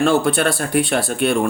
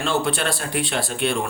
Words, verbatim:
त्यांना उपचारासाठी शासकीय रुग्णालयात